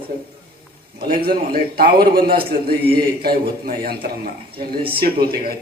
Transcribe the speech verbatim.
मला एक जण म्हणलं टावर बंद असल्यानंतर हे काय होत नाही यंत्रांना त्याला सेट होते काय